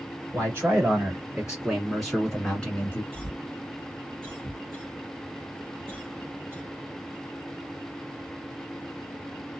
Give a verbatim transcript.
"Why, try it on her!" exclaimed Mercer with mounting enthusiasm.